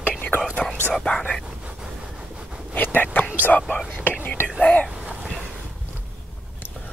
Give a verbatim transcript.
Can you go thumbs up on it? Hit that thumbs up button. Can you do that?